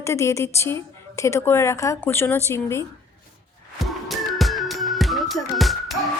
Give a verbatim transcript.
তাতে দিয়ে দিচ্ছি থেতো করে রাখা কুচনো চিংড়ি।